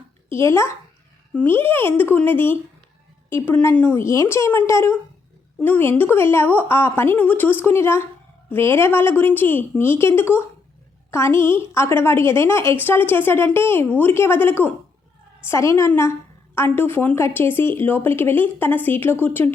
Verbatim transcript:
ఎలా? మీడియా ఎందుకు ఉన్నది? ఇప్పుడు నన్ను ఏం చేయమంటారు? నువ్వు ఎందుకు వెళ్ళావో ఆ పని నువ్వు చూసుకునిరా, వేరే వాళ్ళ గురించి నీకెందుకు? కానీ అక్కడ వాడు ఏదైనా ఎక్స్ట్రాలు చేశాడంటే ఊరికే వదలకు. సరేనా అన్న అంటూ ఫోన్ కట్ చేసి లోపలికి వెళ్ళి తన సీట్లో కూర్చుంటాడు.